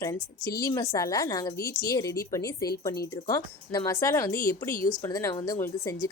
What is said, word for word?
Friends, chilli masala நாங்கள் வீட்லேயே ready பண்ணி சேல் பண்ணிகிட்ருக்கோம். இந்த மசாலா வந்து எப்படி யூஸ் பண்ணுறது நான் வந்து உங்களுக்கு செஞ்சு